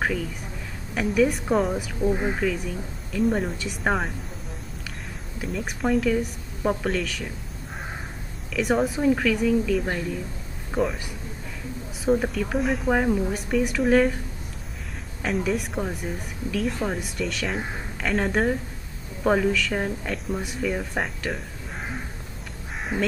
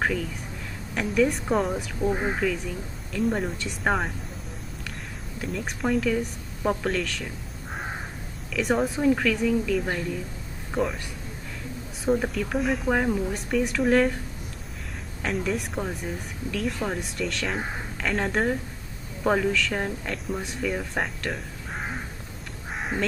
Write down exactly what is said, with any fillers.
trees, and this caused overgrazing in Balochistan. The next point is population is also increasing day by day, of course. So the people require more space to live, and this causes deforestation and other pollution atmosphere factor.